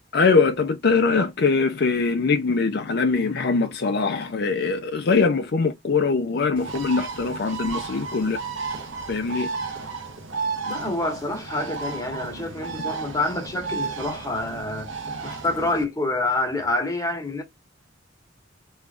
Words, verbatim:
ايوه، طب انت ايه رايك في النجم العالمي محمد صلاح؟ إيه، غير مفهوم الكوره وغير مفهوم الاحتراف عند المصريين كلها، فاهمني؟ لا هو صلاح حاجة تانية، يعني أنا شايف إن أنت صلاح، ما أنت عندك شك إن صلاح آه، محتاج رأي كو- عليه عليه يعني من